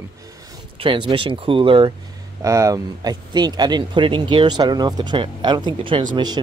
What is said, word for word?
transmission cooler. Um, I think I didn't put it in gear, so I don't know if the tra I don't think the transmission